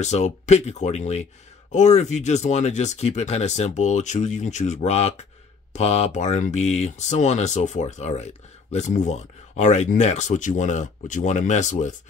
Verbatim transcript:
so pick accordingly. Or if you just want to just keep it kind of simple, choose you can choose rock, pop, R and B, so on and so forth. All right, let's move on. All right, next, what you wanna what you wanna mess with.